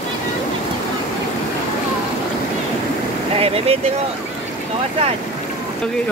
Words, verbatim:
Eh, Bebe tengok kawasan. Okay.